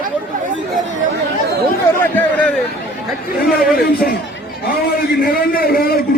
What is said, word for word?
அவங்களுக்கு நிரந்தர வேலை